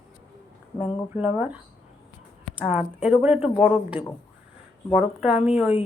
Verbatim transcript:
Mango flavour. আর এর উপরে একটু বরফ দেব। বরফটা আমি ওই